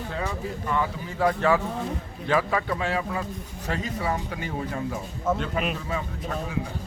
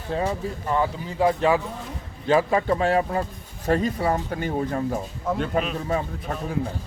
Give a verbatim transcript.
ਦੱਸਿਆ ਵੀ ਆਦਮੀ ਦਾ ਜਦ ਜਦ ਤੱਕ ਮੈਂ ਆਪਣਾ ਸਹੀ ਸਲਾਮਤ ਨਹੀਂ ਹੋ ਜਾਂਦਾ ਜੇ ਫਰਜ਼ ਮੈਂ ਆਪਣੀ ਛੱਡ ਦਿੰਦਾ